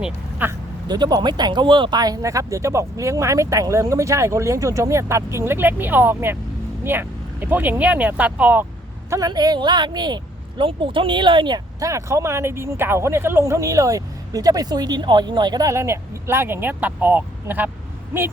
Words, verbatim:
นี่อ่ะเดี๋ยวจะบอกไม่แต่งก็เวอร์ไปนะครับเดี๋ยวจะบอกเลี้ยงไม้ไม่แต่งเลยมันก็ไม่ใช่คนเลี้ยงชวนชมเนี่ยตัดกิ่งเล็กๆนี่ออกเนี่ยเนี่ยไอ้พวกอย่างเงี้ยเนี่ยตัดออกเท่านั้นเองรากนี่ลงปลูกเท่านี้เลยเนี่ยถ้าเขามาในดินเก่าเขาเนี่ยก็ลงเท่านี้เลยหรือจะไปซุยดินออกอีกหน่อยก็ได้แล้วเนี่ยรากอย่างเงี้ยตัดออกนะครับ